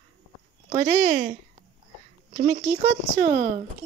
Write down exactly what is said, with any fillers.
ওরে তুমি কি করছো?